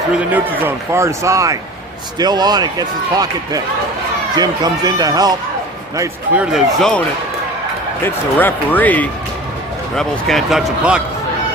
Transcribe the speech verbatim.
Through the neutral zone, far to side. Still on it, gets his pocket pick. Jim comes in to help. Knights clear to the zone. It hits the referee. Rebels can't touch the puck.